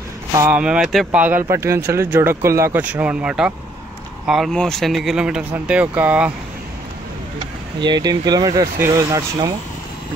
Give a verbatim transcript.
మేమైతే పాగల్పట్టి నుంచి వెళ్ళి జోడక్కుల దాకా వచ్చినాం అనమాట. ఆల్మోస్ట్ ఎన్ని కిలోమీటర్స్ అంటే ఒక ఎయిటీన్ కిలోమీటర్స్ ఈరోజు నడిచినాము.